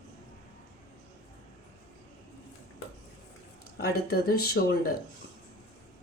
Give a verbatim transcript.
அடுத்தது ஷோல்டர்.